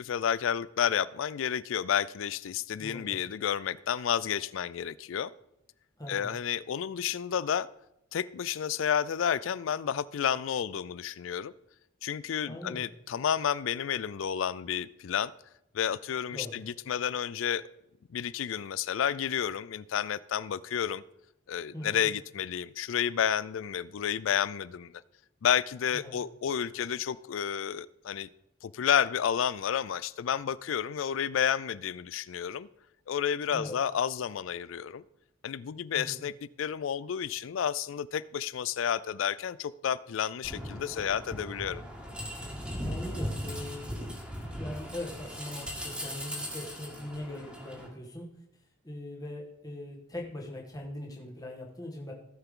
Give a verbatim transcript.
fedakârlıklar yapman gerekiyor. Belki de, işte, istediğin bir yeri görmekten vazgeçmen gerekiyor. Eee, Evet. hani, onun dışında da tek başına seyahat ederken ben daha planlı olduğumu düşünüyorum. Çünkü, Anladım. hani, tamamen benim elimde olan bir plan ve atıyorum, işte, Doğru. gitmeden önce bir iki gün mesela giriyorum, internetten bakıyorum, eee, Hı nereye hı. gitmeliyim, şurayı beğendim mi, burayı beğenmedim mi? Belki de Evet. o o ülkede çok, eee, hani, popüler bir alan var ama, işte, ben bakıyorum ve orayı beğenmediğimi düşünüyorum. Oraya biraz daha Evet. az zaman ayırıyorum. Hani, bu gibi Hı hı. esnekliklerim olduğu için de aslında tek başıma seyahat ederken çok daha planlı şekilde seyahat edebiliyorum. Anladım. Eee, yani, evet, aslında mantıklı. Kendini esnekliğine göre plan yapıyorsun, eee, ve, eee, tek başına kendin için bir plan yaptığın için ben